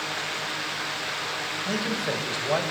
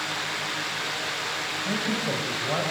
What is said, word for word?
Thank you, folks.